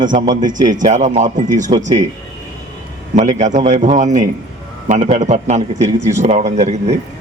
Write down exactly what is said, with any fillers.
సంబంధించి చాలా మార్పులు తీసుకొచ్చి మళ్ళీ గత వైభవాన్ని మండపేట పట్టణానికి తిరిగి తీసుకురావడం జరిగింది.